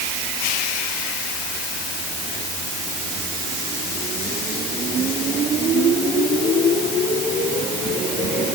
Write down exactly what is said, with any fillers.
(no speech)